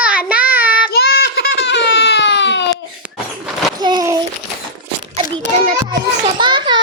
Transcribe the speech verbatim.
Anak! Yay! Okay. Dito na tayo sa bahay.